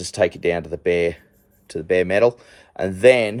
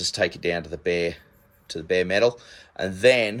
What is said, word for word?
Just take it down to the bare, to the bare metal. And then